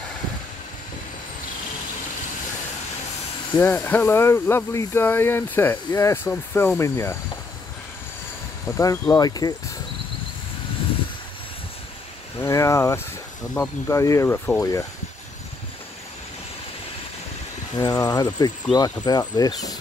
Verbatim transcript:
Yeah, hello, lovely day, ain't it? Yes, I'm filming you. I don't like it. Yeah, that's a modern day era for you. Yeah, I had a big gripe about this.